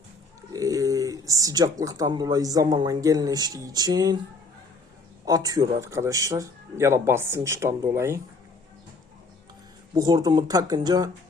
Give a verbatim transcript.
e, sıcaklıktan dolayı zamanla genleştiği için atıyor arkadaşlar. Ya da basınçtan dolayı. Bu hortumu takınca